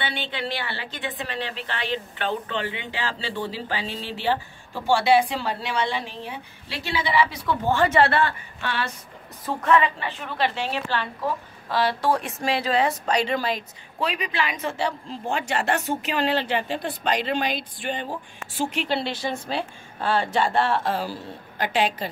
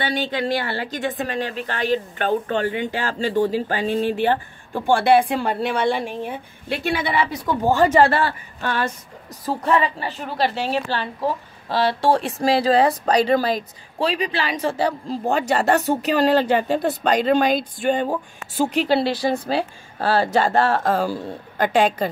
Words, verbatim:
नहीं करनी है। हालांकि जैसे मैंने अभी कहा ये ड्राउट टॉलरेंट है, आपने दो दिन पानी नहीं दिया तो पौधा ऐसे मरने वाला नहीं है। लेकिन अगर आप इसको बहुत ज़्यादा सूखा रखना शुरू कर देंगे प्लांट को आ, तो इसमें जो है स्पाइडर माइट्स, कोई भी प्लांट्स होता है बहुत ज़्यादा सूखे होने लग जाते हैं तो स्पाइडर माइट्स जो है वो सूखी कंडीशंस में ज़्यादा अटैक करते हैं।